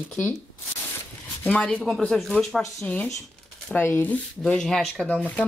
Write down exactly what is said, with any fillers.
Aqui. O marido comprou essas duas pastinhas pra ele. Dois reais cada uma também.